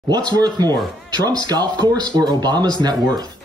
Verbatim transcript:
What's worth more, Trump's golf course or Obama's net worth?